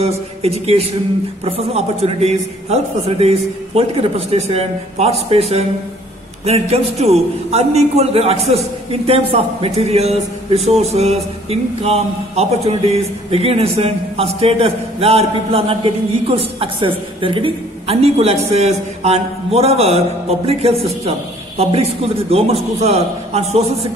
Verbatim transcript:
education, professional opportunities, health facilities, political representation, participation. Then it comes to unequal access in terms of materials, resources, income, opportunities, recognition, and status, where people are not getting equal access, they are getting unequal access. And moreover, public health system, public schools, that is government schools are, and social security